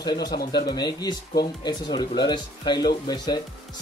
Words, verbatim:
Vamos a irnos a montar B M X con estos auriculares Hilo B C